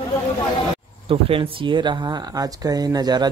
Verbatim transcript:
तो फ्रेंड्स ये रहा आज का ये नज़ारा